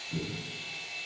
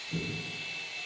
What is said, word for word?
(no speech)